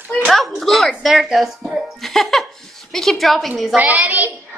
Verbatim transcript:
Oh, Lord, there it goes. We keep dropping these all. Ready?